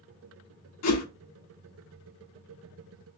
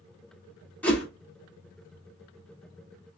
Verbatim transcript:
(no speech)